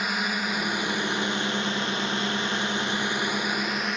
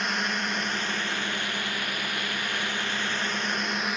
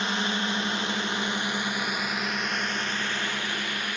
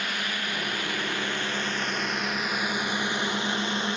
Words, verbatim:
(no speech)